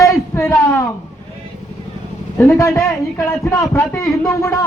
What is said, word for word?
జై శ్రీరామ్. ఎందుకంటే ఇక్కడ వచ్చిన ప్రతి హిందువు కూడా